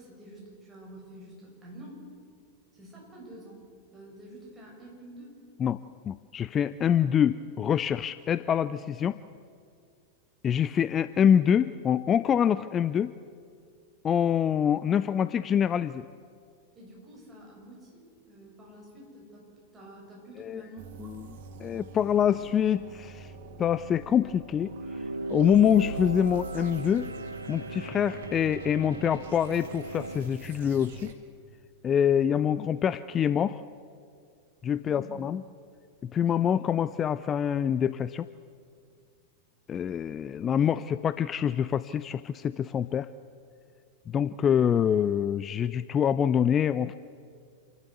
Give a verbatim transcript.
c'était juste, tu as refait juste un an. C'est ça, pas deux ans. Tu as juste fait un M deux. Non, non. J'ai fait un M deux recherche, aide à la décision. Et j'ai fait un M deux, encore un autre M deux, en informatique généralisée. Et du coup, ça aboutit euh, par la suite, tu as pu trouver un emploi. Et par la suite, ça c'est compliqué. Au moment où je faisais mon M deux, mon petit frère est, est monté à Paris pour faire ses études lui aussi. Et il y a mon grand-père qui est mort, Dieu paie à son âme. Et puis maman commençait à faire une dépression. Et la mort, c'est pas quelque chose de facile, surtout que c'était son père. Donc euh, j'ai du tout abandonné.